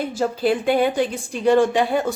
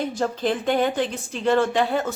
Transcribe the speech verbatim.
जब खेलते हैं तो एक स्टिकर होता है,